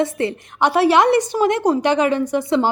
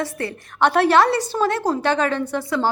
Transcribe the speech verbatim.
असतील. आता या लिस्टमध्ये कोणत्या गार्डनचा समावेश